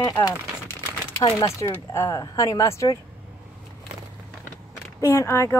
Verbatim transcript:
uh, honey mustard, uh, honey mustard. Then I go